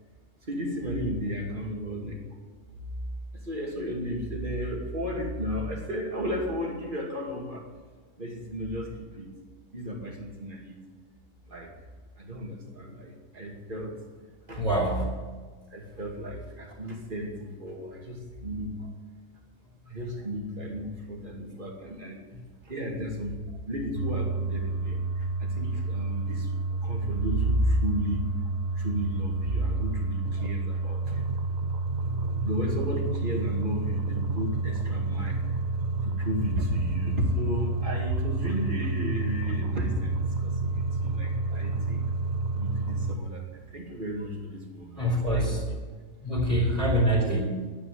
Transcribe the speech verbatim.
So you see money in the account, I was like, I saw, I saw your name. She said, eh, forward it now. I said, how will I forward it? Give me your account number. Then she said, no, just keep it. Use and buy something I eat. Like, I don't understand. Like, I felt, Wow. I felt like I couldn't say anything for, I just look. I just look like move front and move back and like yeah, there's some ladies who are good anyway. I think um, this comes from those who truly, truly love you and who truly cares about you. But when somebody cares and loves you, they will go the extra mile to prove it to you. So I it was really, really, really interesting discussing with you. Like I think we do this some other time. Thank you very much for this moment. Of course. Okay, have a nice day.